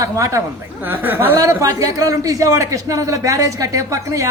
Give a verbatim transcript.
నాకు మాట ఉంది. పల్నాడు పాతిక ఎకరాలు ఉంటే విజయవాడ కృష్ణానదిలో బ్యారేజ్ కట్టే పక్కన